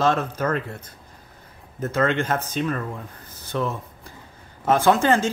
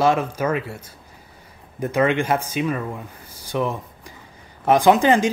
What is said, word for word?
lot of target. The target had similar one. So uh, something I did